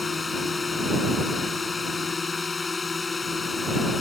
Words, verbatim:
(no speech)